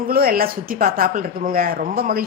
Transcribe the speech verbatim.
உங்களும் எல்லாம் சுற்றி பார்த்தாப்புல இருக்குமுங்க. ரொம்ப மகிழ்ச்சி.